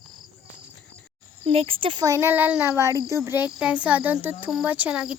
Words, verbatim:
Next ಫೈನಲಲ್ಲಿ ನಾವು ಆಡಿದ್ದು break dance. ಅದಂತೂ ತುಂಬ ಚೆನ್ನಾಗಿತ್ತು.